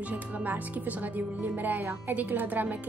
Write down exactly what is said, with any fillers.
وجهك غمعت كيفاش غادي يولي مرايه. هذيك الهضره ما